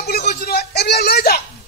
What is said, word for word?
বুলি কৈছো নহয়, এইবিলাক লৈ যা।